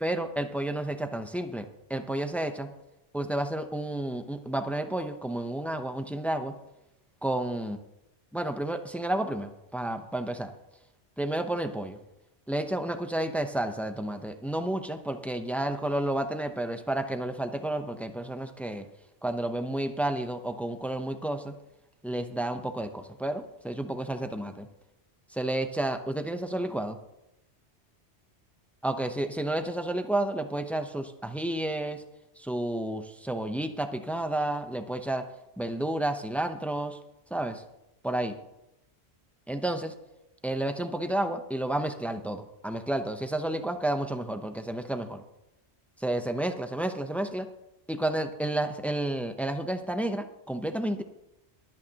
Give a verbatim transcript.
pero el pollo no se echa tan simple. El pollo se echa, usted va a hacer un, un- va a poner el pollo como en un agua, un chin de agua, con, bueno, primero, sin el agua primero, para, para empezar. Primero pone el pollo. Le echa una cucharadita de salsa de tomate. No mucha, porque ya el color lo va a tener, pero es para que no le falte color, porque hay personas que cuando lo ven muy pálido o con un color muy cosa, les da un poco de cosa. Pero se echa un poco de salsa de tomate. Se le echa, ¿usted tiene sazón licuado? Ah, ok, si, si no le echa sazón licuado, le puede echar sus ajíes, sus cebollitas picadas, le puede echar verduras, cilantros, ¿sabes? Por ahí. Entonces, eh, le va a echar un poquito de agua y lo va a mezclar todo. A mezclar todo. Si es sazón licuado, queda mucho mejor porque se mezcla mejor. Se, se mezcla, se mezcla, se mezcla. Y cuando el, el az- el- el azúcar está negra, completamente,